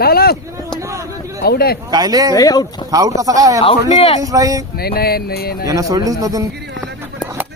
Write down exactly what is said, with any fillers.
out आहे कायले out out कसा काय नाही नाही नाही सोडलीच नव्हती